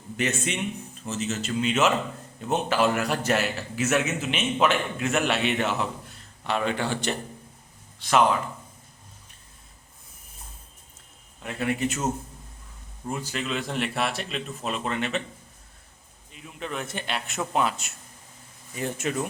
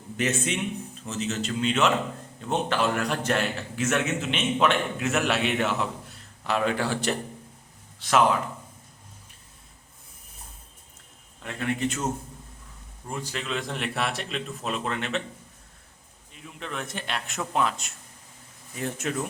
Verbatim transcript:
Basin, ওদিকে হচ্ছে mirror এবং টাওয়াল রাখার জায়গা। গিজার কিন্তু নেই, পরে গিজার লাগিয়ে দেওয়া হবে। আর এটা হচ্ছে শাওয়ার। আর এখানে কিছু রুলস রেগুলেশন লেখা আছে, এগুলো একটু ফলো করে নেবেন। এই রুমটা রয়েছে একশো পাঁচ, এই হচ্ছে রুম।